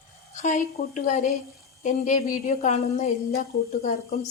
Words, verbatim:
hi കൂട്ടുകാരെ, എൻ്റെ video കാണുന്ന എല്ലാ കൂട്ടുകാർക്കും